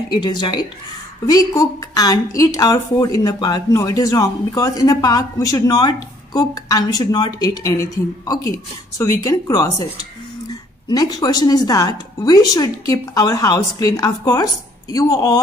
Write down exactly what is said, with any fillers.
it is right. We cook and eat our food in the park. No, it is wrong, because in the park we should not cook and we should not eat anything. Okay, so we can cross it. Next question is that we should keep our house clean. Of course, you all